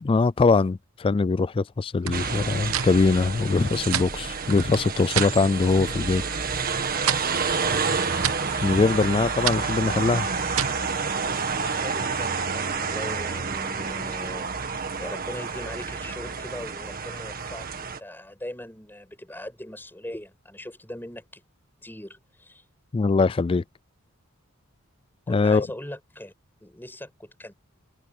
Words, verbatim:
اه طبعا، فني بيروح يفحص الكابينة وبيفحص البوكس وبيفحص التوصيلات عنده هو في البيت، اللي بيفضل معاه طبعا لحد ما يحلها. حلو ده. والله يعني آه، ربنا يديم عليك الشغل كده وربنا يوفقك. انت دايما بتبقى قد المسؤولية، انا شفت ده منك كتير. الله يخليك. كنت آه. عايز اقول لك، لسه كنت كان